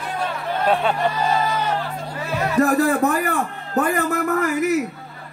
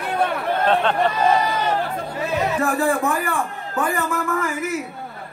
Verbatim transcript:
Jangan, jangan, bahaya, bahaya main-main ini.